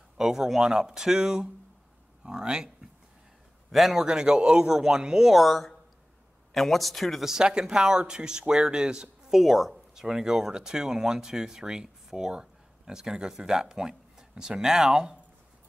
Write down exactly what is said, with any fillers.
over one up two, all right? Then we're going to go over one more, and what's two to the second power? two squared is four. So we're going to go over to two, and one, two, three, four, and it's going to go through that point. And so now